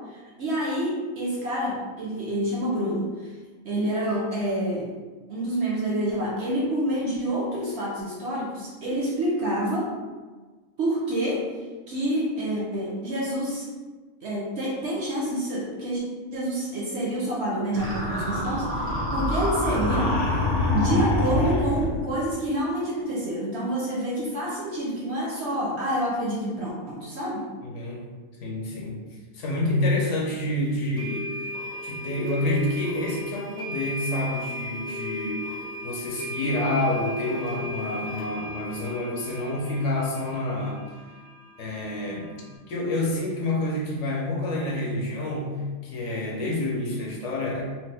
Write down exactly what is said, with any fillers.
E aí, esse cara, ele, ele chama Bruno, ele era é, um dos membros da igreja lá. Ele, por meio de outros fatos históricos, ele explicava por que que é, Jesus é, tem, tem chance de ser, que Jesus seria o Salvador, né, de acordo com os cristãos, porque ele seria de acordo com coisas que realmente aconteceram. Então você vê que faz sentido, que não é só, ah, eu acredito e pronto, sabe? Uhum. Sim, sim. Isso é muito interessante de, de, de ter. Eu acredito que esse que é o poder, sabe? De, de você seguir algo, ter uma, uma, uma, uma visão, é você não ficar só na. É, que eu, eu sinto que uma coisa que vai um pouco além da religião, que é desde o início da história,